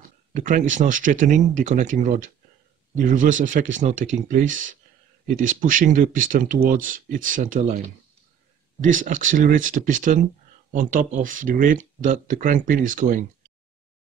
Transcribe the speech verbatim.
The crank is now straightening the connecting rod. The reverse effect is now taking place. It is pushing the piston towards its center line. This accelerates the piston on top of the rate that the crank pin is going.